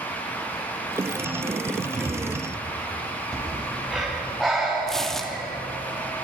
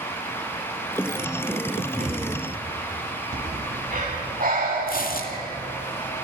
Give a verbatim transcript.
(no speech)